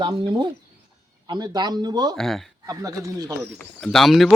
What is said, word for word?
দাম নিব আমি দাম নিব হ্যাঁ আপনাকে জিনিস ভালো দিব দাম নিব